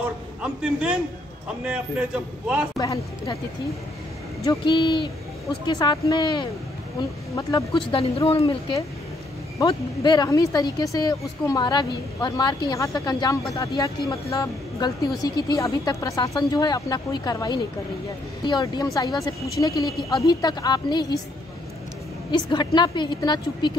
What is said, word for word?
और अंतिम दिन हमने अपने जब वास बहन रहती थी जो कि उसके साथ में उन मतलब कुछ दरिंद्रों ने मिलके बहुत बेरहमी तरीके से उसको मारा भी और मार के यहाँ तक अंजाम बता दिया कि मतलब गलती उसी की थी। अभी तक प्रशासन जो है अपना कोई कार्रवाई नहीं कर रही है। और डीएम साहिबा से पूछने के लिए कि अभी तक आपने इस इस घटना पे इतना चुप्पी